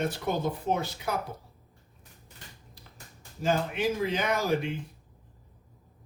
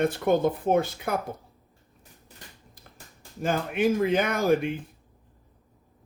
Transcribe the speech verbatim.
That's called a forced couple. Now, in reality,